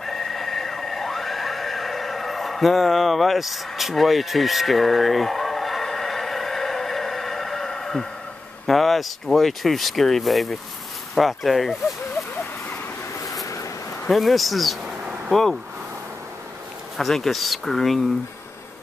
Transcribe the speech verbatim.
No, that's way too scary. No, that's way too scary, baby. Right there. And this is, whoa. I think it's scream.